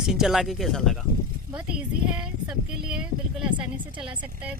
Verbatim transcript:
Machine चला के कैसा लगा? बहुत इजी है, सबके लिए बिल्कुल आसानी से चला सकता है